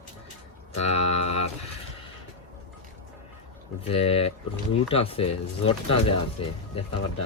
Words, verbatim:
তার যে রুট আছে, জোরটা যে আছে,